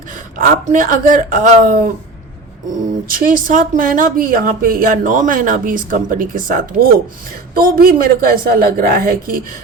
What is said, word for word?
आपने अगर छः सात महीना भी यहाँ पे या नौ महीना भी इस कंपनी के साथ हो तो भी मेरे को ऐसा लग रहा है कि